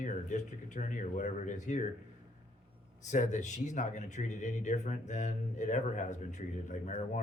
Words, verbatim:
or district attorney or whatever it is here said that she's not going to treat it any different than it ever has been treated, like marijuana.